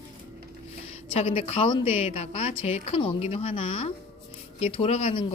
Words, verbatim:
자, 근데 가운데에다가 제일 큰 원기둥 하나, 얘 돌아가는 거